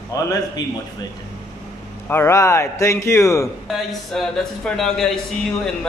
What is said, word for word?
Always be motivated. Alright, thank you. Guys, uh, that's it for now guys. See you in my